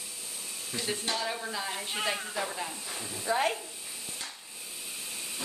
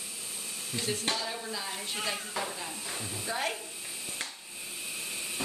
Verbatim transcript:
Because it's not over nine, and she thinks it's over nine. Right?